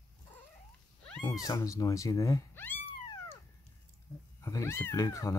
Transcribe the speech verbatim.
Oh, someone's noisy there. I think it's the blue colour.